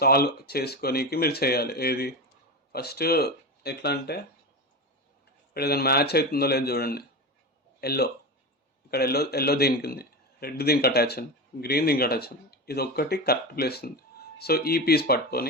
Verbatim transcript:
Solve చేసుకోనికి మీరు చేయాలి. ఏది ఫస్ట్ ఎట్లా అంటే ఇక్కడ ఏదైనా మ్యాచ్ అవుతుందో లేదో చూడండి. ఎల్లో ఇక్కడ ఎల్లో ఎల్లో దీనికి ఉంది, రెడ్ దీనికి అటాచ్ ఉంది, గ్రీన్ దీనికి అటాచ్ ఉంది. ఇది ఒక్కటి కరెక్ట్ ప్లేస్ ఉంది. సో ఈ పీస్ పట్టుకొని